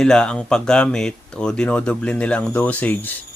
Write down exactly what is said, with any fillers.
nila ang paggamit o dinodoble nila ang dosage